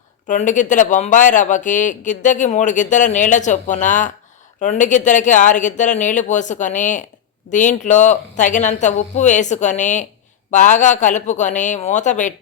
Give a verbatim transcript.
రెండు గిద్దల బొంబాయి రవ్వకి గిద్దకి మూడు గిద్దల నీళ్ళ చొప్పున రెండు గిద్దలకి ఆరు గిద్దల నీళ్లు పోసుకొని దీంట్లో తగినంత ఉప్పు వేసుకొని బాగా కలుపుకొని మూత పెట్టి